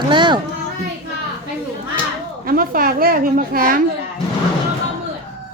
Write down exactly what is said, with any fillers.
แล้วเอามาฝากแล้วพี่มะขาม